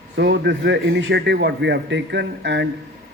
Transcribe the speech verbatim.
So this is the initiative what we have taken, and